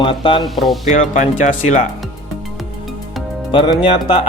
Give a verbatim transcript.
Penguatan Profil Pancasila. Pernyataan